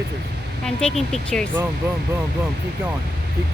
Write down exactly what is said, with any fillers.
I'm taking pictures. Boom, boom, boom, boom. Keep going.